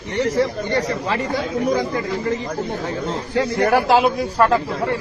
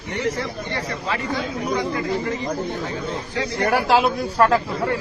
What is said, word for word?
ಸೇಡಂ ತಾಲೂಕಿಗೆ ಸ್ಟಾರ್ಟ್ ಆಗ್ತದೆ ಸರ್.